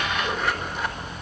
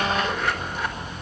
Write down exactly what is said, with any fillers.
(no speech)